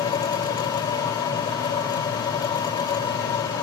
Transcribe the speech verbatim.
(no speech)